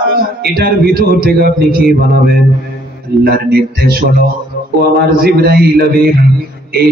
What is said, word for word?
এটার ভিতর থেকে আপনি কি বানাবেন? আল্লাহর নির্দেশ হলো, ও আমার জিবরাইল আমিন,